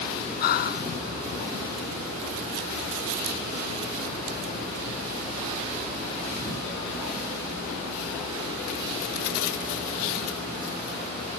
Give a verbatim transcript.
(no speech)